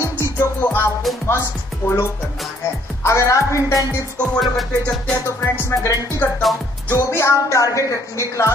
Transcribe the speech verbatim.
तीन चीजों को आपको मस्ट फॉलो करना है। अगर आप इन टेन टिप्स को फॉलो करते चलते हैं तो फ्रेंड्स मैं गारंटी करता हूं जो भी आप टारगेट रखेंगे क्लास